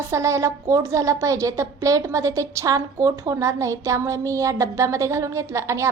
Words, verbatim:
मसाला याला कोट झाला पाहिजे, तर प्लेटमध्ये ते छान कोट होणार नाही, त्यामुळे मी या डब्यामध्ये घालून घेतलं आणि